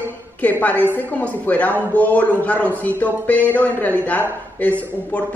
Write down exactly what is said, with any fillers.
que parece como si fuera un bol, un jarroncito, pero en realidad es un porta